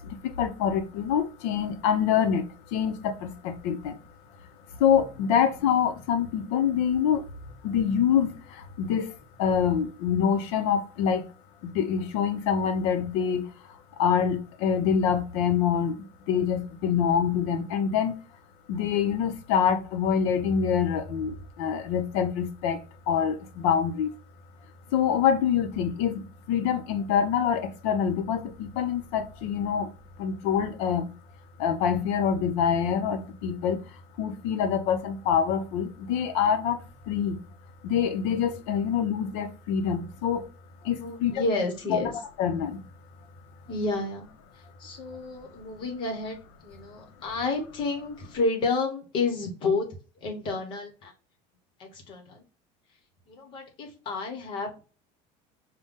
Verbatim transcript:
difficult for it to, you know, change, unlearn it, change the perspective then. So that's how some people, they, you know, they use this um, notion of like they- showing someone that they are uh, they love them, or they just belong to them, and then they, you know, start violating their um, uh, self-respect or boundaries. So what do you think, is freedom internal or external? Because the people in such, you know, controlled uh, uh, by fear or desire, or the people who feel other person powerful, they are not free. They they just uh, you know, lose their freedom. So is freedom Yes, internal or yes. external? Yeah, yeah. So moving ahead, you know, I think freedom is both internal and external. You know, but if I have